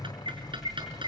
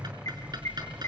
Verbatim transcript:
(no speech)